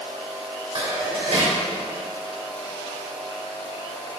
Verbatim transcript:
(no speech)